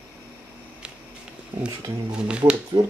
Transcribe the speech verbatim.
Что-то не могу набор отвертки.